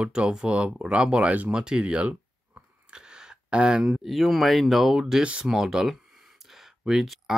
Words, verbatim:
out of uh, rubberized material. And you may know this model, which